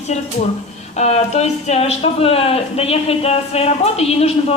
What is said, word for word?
Петербург. То есть, чтобы доехать до своей работы, ей нужно было